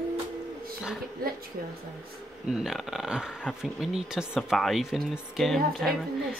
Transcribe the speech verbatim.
Should we get electrocute ourselves? Nah, I think we need to survive in this game, Tara.